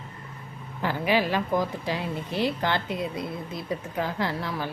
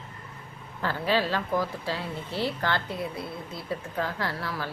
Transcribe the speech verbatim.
பாருங்கள், எல்லாம் கோத்துட்டேன். இன்றைக்கி கார்த்திகை தீபத்துக்காக அண்ணாமலை